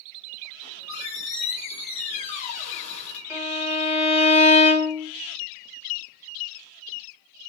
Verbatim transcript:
(no speech)